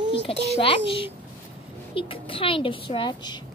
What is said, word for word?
He could stretch. He could kind of stretch.